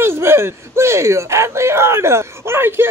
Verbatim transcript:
husband, Lee, and Liana. I can't.